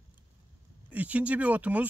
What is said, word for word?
İkinci bir otumuz